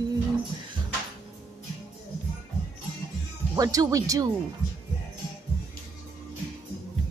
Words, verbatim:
What do we do?